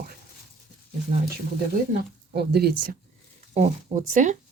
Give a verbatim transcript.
Не знаю, чи буде видно. О, дивіться. О, оце